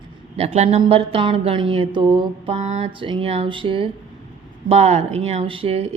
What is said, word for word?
દાખલા નંબર ત્રણ ગણીએ તો પાંચ અહીંયા આવશે, બાર અહીંયા આવશે,